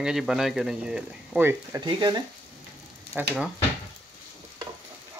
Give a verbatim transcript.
जी बना के नहीं ये ओए ठीक है ने ऐसे ना